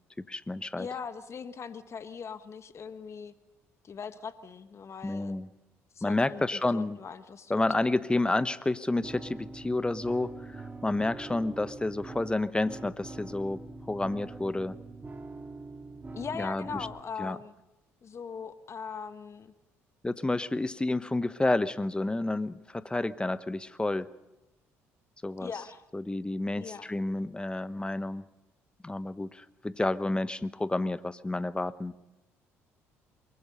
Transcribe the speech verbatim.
Typisch Menschheit. Ja, deswegen kann die K I auch nicht irgendwie die Welt retten, ne, weil Mhm. das Man halt die merkt das Motivation schon, beeinflusst wenn man wird. einige Themen anspricht, so mit ChatGPT oder so. Man merkt schon, dass der so voll seine Grenzen hat, dass der so programmiert wurde. Ja, ja, Ja, durch genau. ja. Ähm, so, ähm Ja, zum Beispiel: „Ist die Impfung gefährlich?“ und so, ne? Und dann verteidigt er natürlich voll so Ja. was, so die die Ja. Mainstream m äh, Meinung. Aber gut, wird ja halt von Menschen programmiert, was will man erwarten?